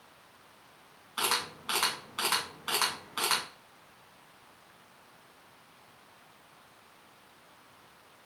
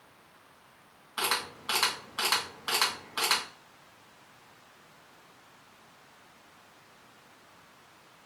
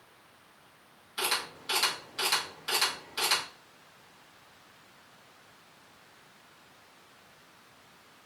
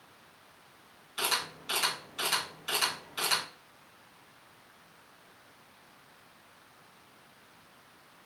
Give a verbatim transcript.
(no speech)